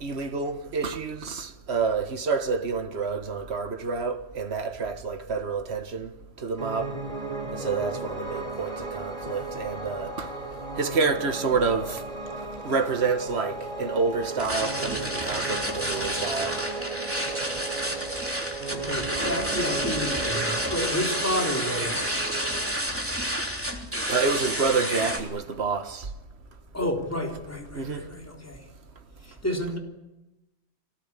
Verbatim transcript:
illegal issues. Uh, he starts uh, dealing drugs on a garbage route, and that attracts like federal attention to the mob, and so that's one of the main points of conflict. And uh, his character sort of represents like an older style and an older style. Uh, it was his brother Jackie was the boss. Oh, right, right, right, mm-hmm. right, right, okay. There's a...